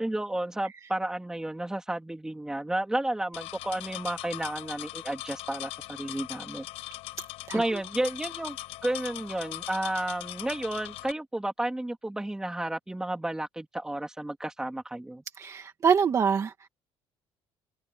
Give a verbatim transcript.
Doon sa paraan na yun nasasabi din niya na nalalaman ko kung ano yung mga kailangan naming i-adjust para sa sarili namin. Ngayon, yan yun yung gano'n yun. Um, ngayon, kayo po ba, paano niyo po ba hinaharap yung mga balakid sa oras na magkasama kayo? Paano ba?